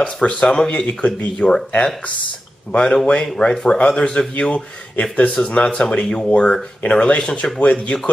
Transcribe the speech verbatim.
For some of you, it could be your ex, by the way, right? For others of you, if this is not somebody you were in a relationship with, you could